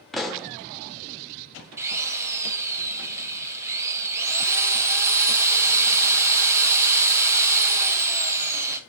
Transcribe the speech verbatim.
(no speech)